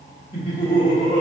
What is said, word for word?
(no speech)